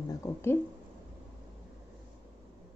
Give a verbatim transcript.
Okay.